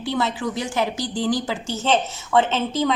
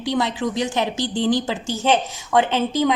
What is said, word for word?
antimicrobial therapy देनी पड़ती है और एंटी